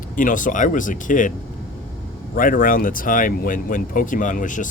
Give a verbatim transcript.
you know, so I was a kid right around the time when, when Pokemon was just